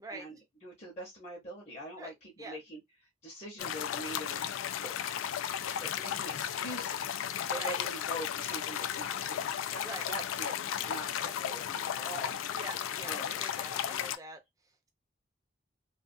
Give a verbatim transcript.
Right. and do it to the best of my ability. I don't Right. like people Yeah. making decisions over me and and making excuses for letting me go for something that's not true. Right. That's not not acceptable at all. Yeah. Yeah. I So, hear that. I hear that.